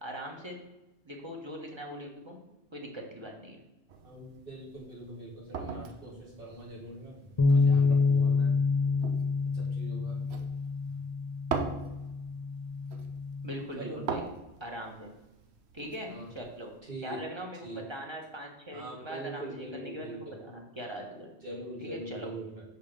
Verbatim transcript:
आराम से लिखो, जो लिखना है वो लिखो, कोई दिक्कत की बात नहीं है। बिल्कुल बिल्कुल बिल्कुल सर, मैं आज कोशिश करूँगा जरूर, मैं ध्यान रखूँगा मैं सब चीज़ों का। बिल्कुल बिल्कुल भाई, आराम से, ठीक है। चलो ध्यान रखना, मेरे को बताना पाँच छः मिनट बाद आराम से करने के बाद मेरे को बताना क्या रहा। ठीक है, चलो।